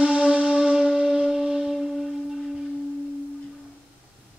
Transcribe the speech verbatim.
(no speech)